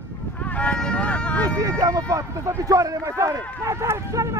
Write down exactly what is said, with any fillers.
Nu fie teamă, fată, trebuie să picioarele mai tare! Mai tare, picioarele mai